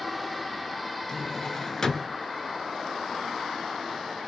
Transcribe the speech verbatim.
(no speech)